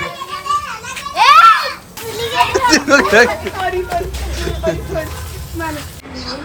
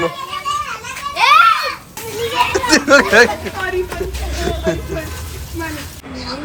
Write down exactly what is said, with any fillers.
sorry sorry